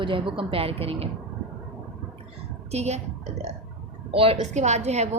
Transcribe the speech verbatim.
जो है वो कंपेयर करेंगे, ठीक है। और उसके बाद जो है वो